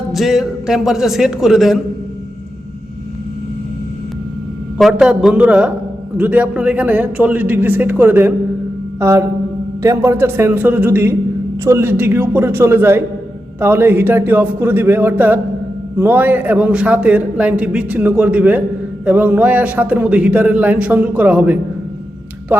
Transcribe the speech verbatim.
যে temperature set করে দেন, অর্থাৎ বন্ধুরা যদি আপনারা এখানে চল্লিশ ডিগ্রি সেট করে দেন আর টেম্পারেচার সেন্সরে যদি চল্লিশ ডিগ্রি উপরে চলে যায় তাহলে হিটারটি অফ করে দিবে, অর্থাৎ নয় এবং সাতের লাইনটি বিচ্ছিন্ন করে দিবে এবং নয় আর সাতের মধ্যে হিটারের লাইন সংযোগ করা হবে। তো